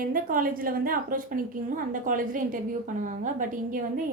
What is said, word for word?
எந்த காலேஜில் வந்து அப்ரோச் பண்ணிக்கிங்களோ அந்த காலேஜில் இன்டர்வியூ பண்ணுவாங்க. பட் இங்கே வந்து